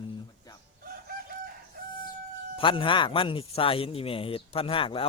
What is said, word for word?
พันหากมันสาเห็นอีแม่เห็ดพันหากแล้ว